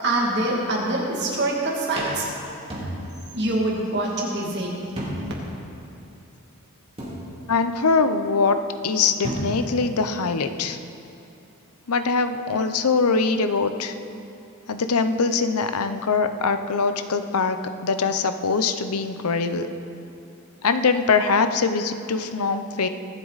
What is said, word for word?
Are there other historical sites you would want to visit? Angkor Wat is definitely the highlight. But I have also read about the temples in the Angkor Archaeological Park that are supposed to be incredible. And then perhaps a visit to Phnom Penh